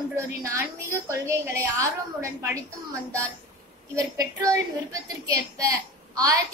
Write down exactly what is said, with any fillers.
போன்றோரின் ஆன்மீக கொள்கைகளை ஆர்வமுடன் படித்தும் வந்தார். இவர் பெற்றோரின் விருப்பத்திற்கேற்ப ஆயிரத்தி